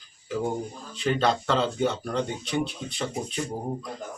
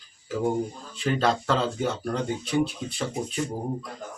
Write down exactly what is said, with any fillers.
এবং সেই ডাক্তার আজকে আপনারা দেখছেন চিকিৎসা করছে বহু